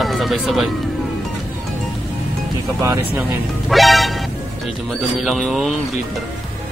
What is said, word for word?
Sabay-sabay. Yung kapares niyang hen. Medyo madumi lang yung breeder.